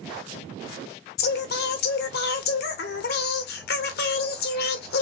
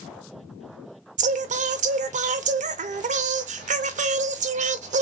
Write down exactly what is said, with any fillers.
Jingle bells, jingle bells, jingle all the way. Oh, what fun it is to ride in